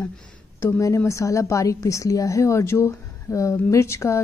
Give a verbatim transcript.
तो मैंने मसाला बारीक पीस लिया है और जो मिर्च का